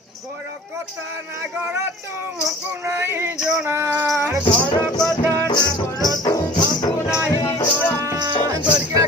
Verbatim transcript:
ঘর কথা না ঘর তুমকু নাই জনা ঘর কথা না ঘর তুমকু নাই জনা